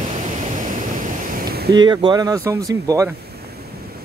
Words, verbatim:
E agora nós vamos embora.